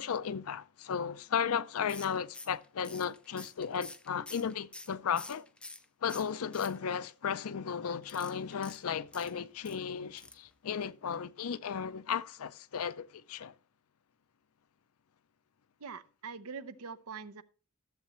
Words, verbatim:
social impact. So startups are now expected not just to ed- uh, innovate the profit, but also to address pressing global challenges like climate change, inequality, and access to education. Yeah, I agree with your points.